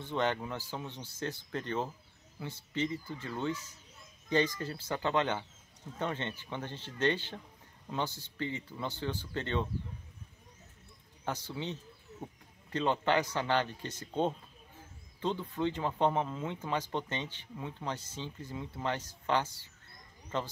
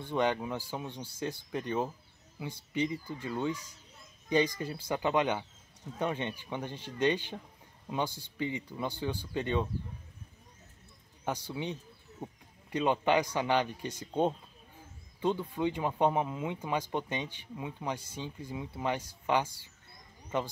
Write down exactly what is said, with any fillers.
o ego, nós somos um ser superior, um espírito de luz, e é isso que a gente precisa trabalhar. Então, gente, quando a gente deixa o nosso espírito, o nosso eu superior, assumir, pilotar essa nave que é esse corpo, tudo flui de uma forma muito mais potente, muito mais simples e muito mais fácil